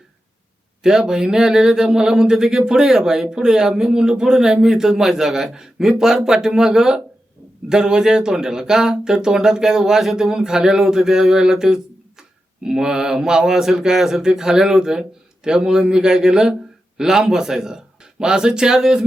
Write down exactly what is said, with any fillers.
त्या बहिणी आलेल्या त्या मला म्हणते की पुढे या बाई पुढे या. मी म्हणलं पुढे नाही, मी इथंच माझी जागा आहे. मी पार पाठीमागं दरवाजा आहे तोंडाला. का तर तोंडात काय वास येतो म्हणून खालेलं होतं त्या वेळेला. ते मावा असेल काय असेल ते खालेलं होतं. त्यामुळं मी काय केलं, लांब बसायचा. मग असं चार दिवस